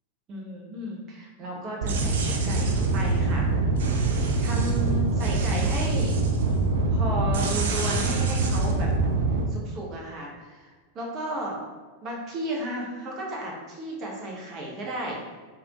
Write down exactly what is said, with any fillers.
อืมเราก็จะใส่ไก่ลงไปค่ะทำใส่ไก่ให้พอรวนๆให้ให้เขาแบบสุกๆอะค่ะแล้วก็บางที่ค่ะเขาก็จะอาจที่จะใส่ไข่ก็ได้